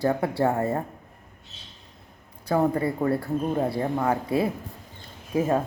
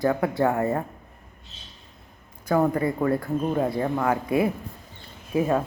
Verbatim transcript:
ਜਾ ਭੱਜਾ ਆਇਆ ਚੌਂਤਰੇ ਕੋਲੇ ਖੰਗੂਰਾ ਜਿਹਾ ਮਾਰ ਕੇ ਕਿਹਾ